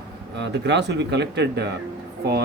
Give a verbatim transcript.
uh, the grass will be collected uh, for